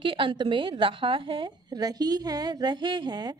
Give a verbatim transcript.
के अंत में रहा है, रही है, रहे हैं